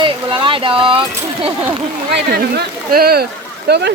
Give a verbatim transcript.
บุละลายดอกไว้ได้หรือเปล่าเออตัวมัน